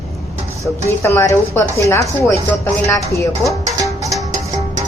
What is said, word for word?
તો ઘી તમારે ઉપરથી નાખવું હોય તો તમે નાખી શકો.